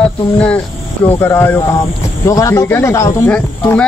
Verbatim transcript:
तुमने क्यों कराया काम? क्यों करा? तुम बताओ, तुम तुम्हें